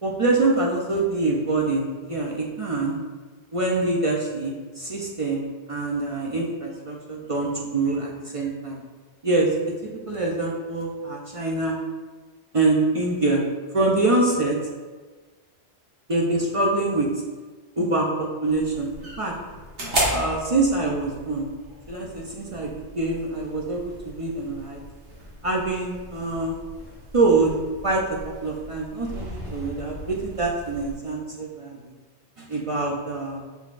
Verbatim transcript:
Population can also be a burden. Yeah, it can when leadership, system, and uh, infrastructure don't grow at the same time. Yes, a typical example are China and India. From the onset, they've been struggling with overpopulation. In fact, uh, since I was born, should I say since I became, I was able to read and write, I've been uh, told quite a couple of times, not only told, I've written that in exam several about uh,